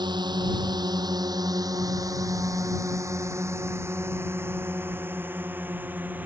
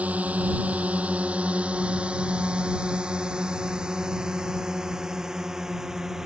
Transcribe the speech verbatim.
(no speech)